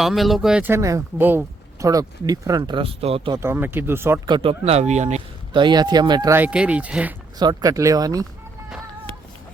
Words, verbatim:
અમે લોકોએ છે ને બહુ થોડોક ડિફરન્ટ રસ્તો હતો તો અમે કીધું શોર્ટકટ અપનાવી અને તો અહીંયાથી અમે ટ્રાય કરી છે શોર્ટકટ લેવાની.